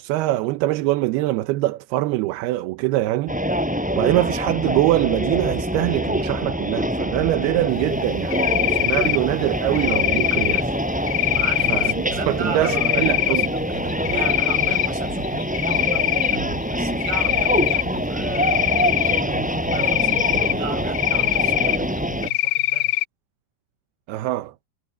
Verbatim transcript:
نفسها وانت ماشي جوه المدينه لما تبدا تفرمل وح- وكده يعني. وبعدين ما فيش حد جوه المدينه هيستهلك الشحنه كلها، فده نادرا جدا يعني، سيناريو نادر قوي لو ممكن يحصل. معاك في بس فالناس ما الكلام ده، تبداش بس تقلق قوي. ممكن يعمل عربيات مثلا سبعمية كيلو ياخد مفهوم، بس في عربيات بتاخد آه، مية كيلو مية وخمسين كيلو، في عربيات بتاخد ستمية كيلو انت مش واخد بالك. اها.